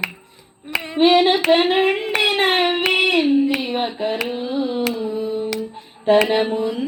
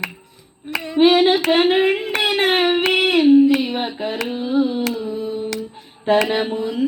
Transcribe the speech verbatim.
వెనుక నుండి నవ్వింది ఒకరు, తన ముందు